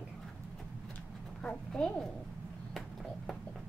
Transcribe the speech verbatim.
I think.